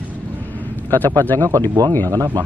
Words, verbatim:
Kaca panjangnya kok dibuang ya? Kenapa?